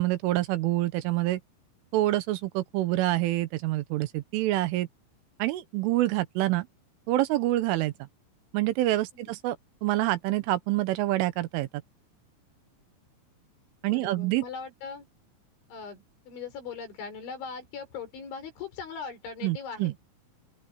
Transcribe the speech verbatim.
मध्ये थोडासा गूळ, त्याच्यामध्ये थोडंसं सुकं खोबरं आहे, त्याच्यामध्ये थोडेसे तीळ आहेत आणि गूळ घातला ना, थोडासा गूळ घालायचा. म्हणजे ते व्यवस्थित असं तुम्हाला हाताने थापून मग त्याच्या वड्या करता येतात. आणि बरोबर. अगदीच मला वाटतं अ, तुम्ही जसं बोललात ग्रॅन्युला बार किंवा प्रोटीन बार हे खूप चांगलं हं, अल्टरनेटिव्ह हं. आहे.